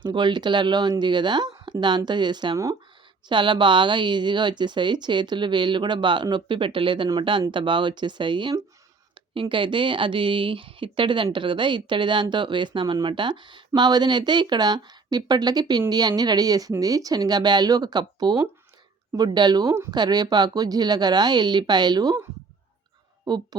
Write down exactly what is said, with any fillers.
Gold కలర్లో ఉంది కదా, దాంతో చేసాము. చాలా బాగా ఈజీగా వచ్చేసాయి. చేతులు వేళ్ళు కూడా బాగా నొప్పి పెట్టలేదనమాట, అంత బాగా వచ్చేసాయి. ఇంకైతే అది ఇత్తడిది అంటారు కదా, ఇత్తడి దాంతో వేసినామన్నమాట. మా వదిన అయితే ఇక్కడ నిప్పట్లకి పిండి అన్నీ రెడీ చేసింది. శనగ బ్యాళ్ళు ఒక కప్పు, బుడ్డలు, కరివేపాకు, జీలకర్ర, ఎల్లిపాయలు, ఉప్పు,